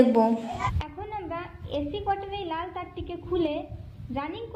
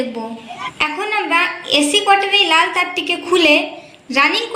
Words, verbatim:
দেখব। এখন আমরা এসি কটনের লাল তারটিকে খুলে রানিং